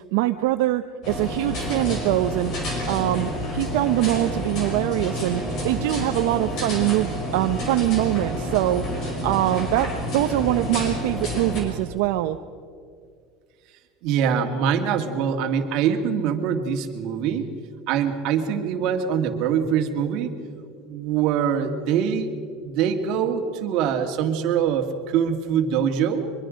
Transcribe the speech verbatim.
My brother is a huge fan of those, and um, he found them all to be hilarious, and they do have a lot of funny, um, funny moments. So um, that those are one of my favorite movies as well. Yeah, mine as well. I mean, I remember this movie. I I think it was on the very first movie where they they go to uh, some sort of kung fu dojo,